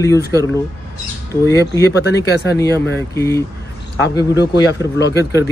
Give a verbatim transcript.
Use कर लो। तो ये ये पता नहीं कैसा नियम है कि आपके वीडियो को या फिर ब्लॉकेज कर दिया।